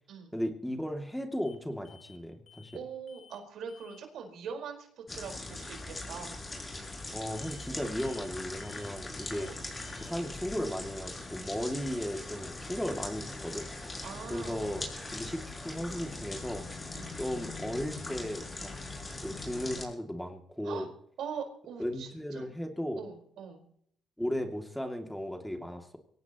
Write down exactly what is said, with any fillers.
근데 이걸 해도 엄청 많이 다친대, 사실. 오, 아, 그래. 그럼 조금 위험한 스포츠라고 볼 수 있겠다. 어, 사실 진짜 위험하지. 왜냐면 이게 사람이 충격을 많이 해가지고 머리에 좀 충격을 많이 받거든. 아, 그래서 이게 식축구 선수들 중에서 좀 어릴 때 막 좀 죽는 사람들도 많고 어, 오, 은퇴를 진짜. 어, 해도 어. 오래 못 사는 경우가 되게 많았어.